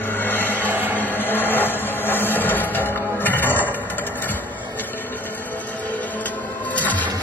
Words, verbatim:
(no speech)